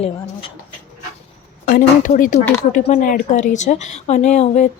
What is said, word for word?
લેવાનું છે અને મેં થોડી તૂટી ફૂટી પણ એડ કરી છે અને હવે